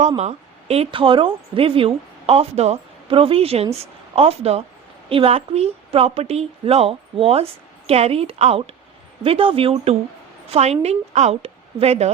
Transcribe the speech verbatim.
comma, a thorough review of the provisions of the Evacuee Property Law was carried out with a view to finding out whether